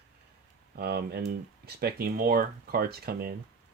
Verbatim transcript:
um, and expecting more cards to come in.